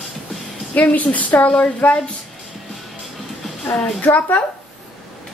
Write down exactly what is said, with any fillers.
Giving me some Star-Lord vibes. Uh, Dropout.